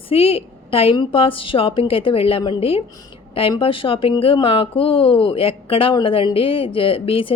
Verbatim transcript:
C time pass షాపింగ్కి అయితే వెళ్ళామండి. టైం పాస్ షాపింగ్ మాకు ఎక్కడా ఉండదండి. జ బీసెంట్